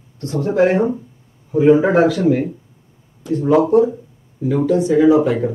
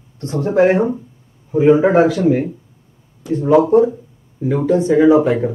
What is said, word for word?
तो सबसे पहले हम हॉरिजॉन्टल डायरेक्शन में इस ब्लॉक पर न्यूटन सेकंड लॉ अप्लाई करते हैं।